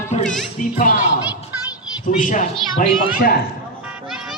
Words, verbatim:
First, Tipaw. Two shot by Bakshan.